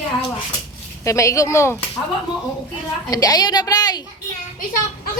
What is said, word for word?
Hawa. Kaya maigo mo. Hawa mo, oh, okay lang. Hindi, ayaw na, Bray. Isa, ako